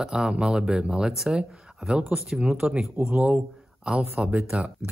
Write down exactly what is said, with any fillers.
A, malé B, malé C a veľkosti vnútorných uhlov alfa, beta,